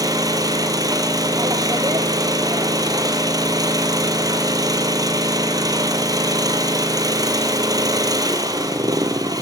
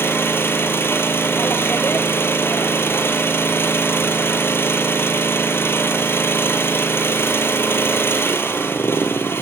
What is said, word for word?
(no speech)